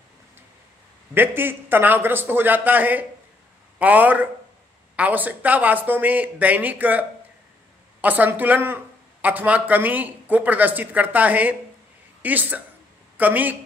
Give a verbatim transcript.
व्यक्ति तनावग्रस्त हो जाता है और आवश्यकता वास्तव में दैनिक असंतुलन अथवा कमी को प्रदर्शित करता है। इस कमी